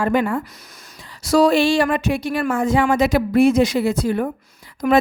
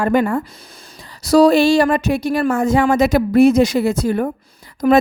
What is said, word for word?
পারবে না। সো এই আমরা ট্রেকিংয়ের মাঝে আমাদের একটা ব্রিজ এসে গেছিলো। তোমরা